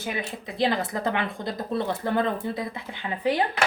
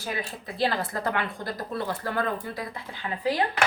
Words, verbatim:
شايله الحته دي. انا غسلاه طبعا، الخضار ده كله غسلاه مره واتنين وتلاته تحت الحنفيه.